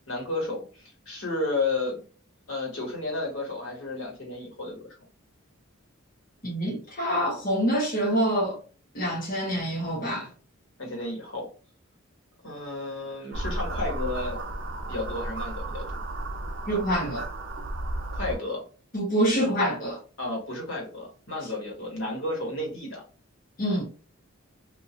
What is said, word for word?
男歌手，是呃九十年代的歌手还是两千年以后的歌手？咦，他红的时候两千年以后吧？两千年以后。嗯，是唱快歌比较多还是慢歌比较多？是快歌？快歌。不不是快歌。呃，不是快歌，慢歌比较多。男歌手，内地的。嗯。